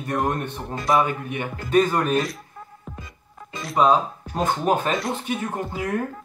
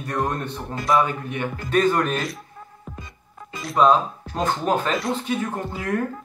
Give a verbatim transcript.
Les vidéos ne seront pas régulières. Désolé. Ou pas. Je m'en fous en fait. Pour ce qui est du contenu,